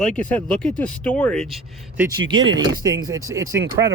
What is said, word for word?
Like I said, look at the storage that you get in these things. It's, it's incredible.